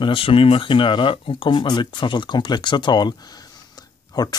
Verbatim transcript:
Men eftersom imaginära och kom, eller framförallt komplexa tal har